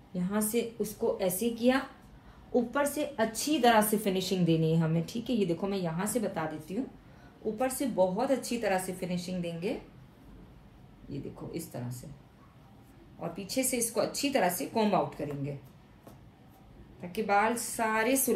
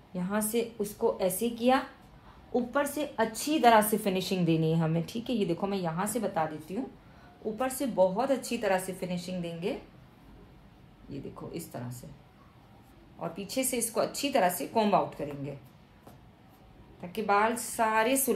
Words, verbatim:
यहाँ से उसको ऐसे किया, ऊपर से अच्छी तरह से फिनिशिंग देनी है हमें, ठीक है। ये देखो मैं यहाँ से बता देती हूँ, ऊपर से बहुत अच्छी तरह से फिनिशिंग देंगे, ये देखो इस तरह से, और पीछे से इसको अच्छी तरह से कॉम्ब आउट करेंगे ताकि बाल सारे